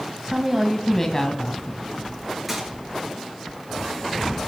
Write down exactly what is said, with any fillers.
Tell me all you can make out about them.